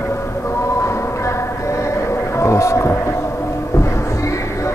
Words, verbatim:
Oscar.